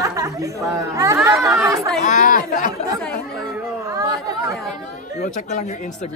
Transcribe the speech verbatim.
Hindi pa. Ah, designer. Designer. You will check na lang yung Instagram.